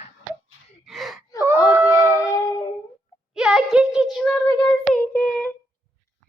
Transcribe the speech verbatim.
Ya keşke Çınar da gelseydi.